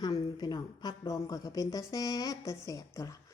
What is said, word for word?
อ่ำพี่น้องผักดองก็ก็เป็นตะแซ่บตะแซ่บตัวละ